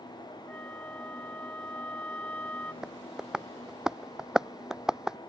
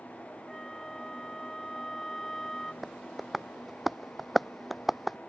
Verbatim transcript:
(no speech)